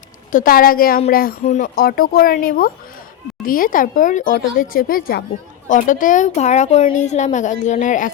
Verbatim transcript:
তো তার আগে আমরা এখন অটো করে নেব, দিয়ে তারপর অটোতে চেপে যাব। অটোতে ভাড়া করে নিয়েছিলাম এক একজনের